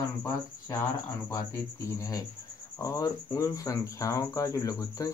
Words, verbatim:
अनुपात चार अनुपात तीन है और उन संख्याओं का जो लघुत्तम